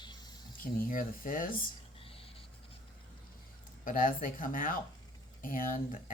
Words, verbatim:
Can you hear the fizz? But as they come out and